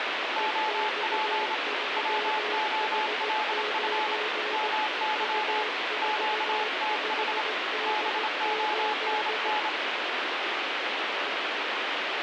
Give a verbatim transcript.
(no speech)